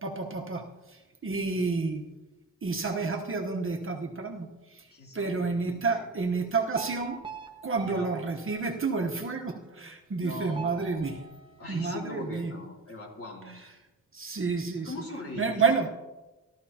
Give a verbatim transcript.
pa, pa, pa, pa, y, y sabes hacia dónde estás disparando. Sí, sí. Pero en esta, en esta ocasión, cuando lo recibes tú, el fuego, dices, no. madre mía, Ay, madre sí, mía. No. Evacuamos. Sí, sí, ¿Cómo sí. Sobrevives? Bueno,